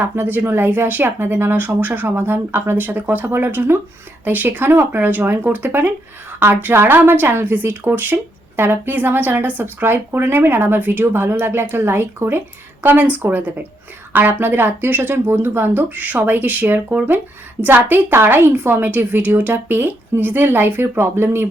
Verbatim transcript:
আপনাদের জন্য লাইভে আসি আপনাদের নানা সমস্যার সমাধান আপনাদের সাথে কথা বলার জন্য, তাই সেখানেও আপনারা জয়েন করতে পারেন। আর যারা আমার চ্যানেল ভিজিট করছেন তারা প্লিজ আমার চ্যানেলটা সাবস্ক্রাইব করে নেবেন, আর আমার ভিডিও ভালো লাগলে একটা লাইক করে কমেন্টস করে দেবেন, আর আপনাদের আত্মীয় স্বজন বন্ধু বান্ধব সবাইকে শেয়ার করবেন, যাতে তারা ইনফরমেটিভ ভিডিওটা পেয়ে নিজেদের লাইফের প্রবলেম নিয়ে